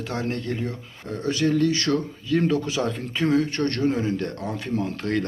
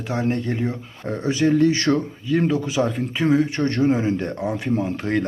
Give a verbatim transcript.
haline geliyor. Ee, özelliği şu, yirmi dokuz harfin tümü çocuğun önünde amfi mantığıyla.